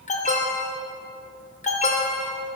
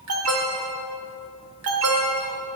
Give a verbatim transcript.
(no speech)